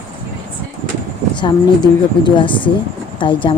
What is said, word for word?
সামনে দুর্গাপুজো আসছে, তাই জামা